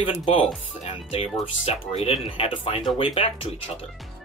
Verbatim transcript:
even both, and they were separated and had to find their way back to each other.